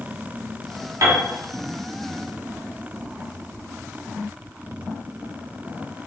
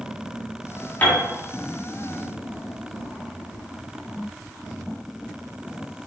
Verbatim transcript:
(no speech)